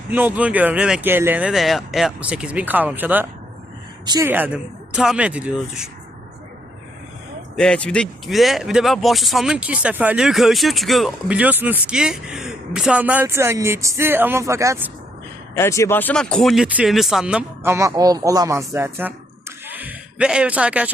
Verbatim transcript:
bin olduğunu görüyorum. Demek ki ellerinde de E altmış sekiz bin kalmamış ya da şey yani tahmin ediliyordur. Evet bir de bir de bir de ben başta sandım ki seferleri karışır çünkü biliyorsunuz ki bir tane daha tren geçti ama fakat yani şey başta ben Konya treni sandım ama ol, olamaz zaten. Ve evet arkadaşlar